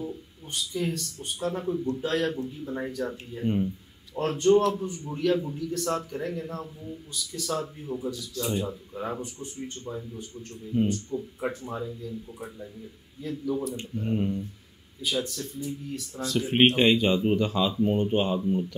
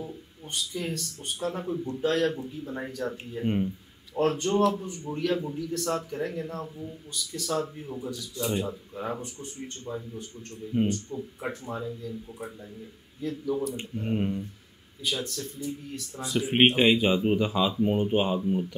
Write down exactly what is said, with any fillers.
तो उसके उसका ना कोई गुड्डा या गुड्डी बनाई जाती है, और जो आप उस गुड़िया गुड्डी के साथ करेंगे ना वो उसके साथ भी होगा जिस पे आप जादू कर, आप उसको सुई चुपाएंगे, उसको चुपेंगे, उसको कट मारेंगे, इनको कट लाएंगे। ये लोगों ने बताया कि शायद सिफली भी इस तरह सिफली का ही जादू होता है, हाथ मोड़ो तो हाथ मुड़ता